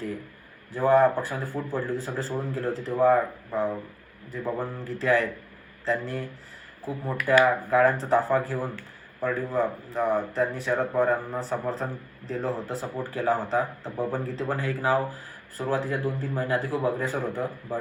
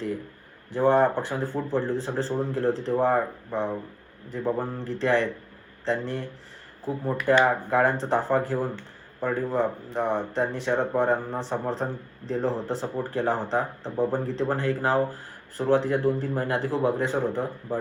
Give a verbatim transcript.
ते जेव्हा पक्षामध्ये फूट पडली होती, सगळे सोडून गेले होते, तेव्हा जे बबन गीते आहेत त्यांनी खूप मोठ्या गाड्यांचा ताफा घेऊन परडी त्यांनी शरद पवार यांना समर्थन दिलं होतं, सपोर्ट केला होता. तर बबन गीते पण हे एक नाव सुरुवातीच्या दोन तीन महिन्याआधी खूप अग्रेसर होतं. बट